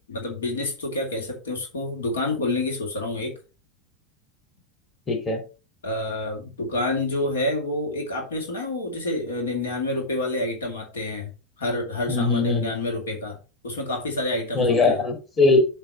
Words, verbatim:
मतलब बिजनेस तो क्या कह सकते हैं उसको, दुकान खोलने की सोच रहा हूँ एक। ठीक है। अ, दुकान जो है वो एक, आपने सुना है वो जैसे निन्यानवे रुपए वाले आइटम आते हैं, हर हर हम्म सामान हम्म हम्म। निन्यानवे रुपए का, उसमें काफी सारे आइटम्स समझ होते हैं। गया, सेल